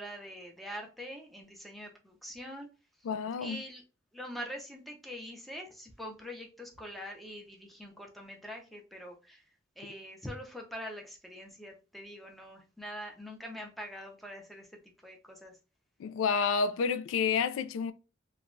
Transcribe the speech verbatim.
de, de arte, en diseño de producción. Wow. Y lo más reciente que hice fue un proyecto escolar y dirigí un cortometraje, pero eh, solo fue para la experiencia, te digo, no, nada, nunca me han pagado por hacer este tipo de cosas. Wow, pero ¿qué has hecho?